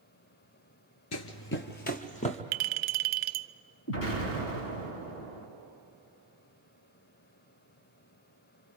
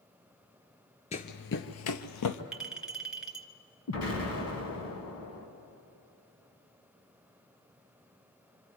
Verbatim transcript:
(no speech)